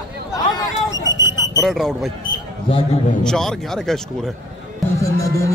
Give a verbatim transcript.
Red out भाई, चार ग्यारह का स्कोर है।